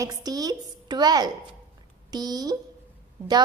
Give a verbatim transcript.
Next is twelve. T